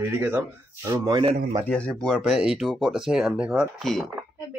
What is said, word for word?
হেৰিকে যাম আৰু মইনা দেখোন মাতি আছে পুৱাৰ পাই এইটো ক'ত আছে আন্ধে ঘৰত কি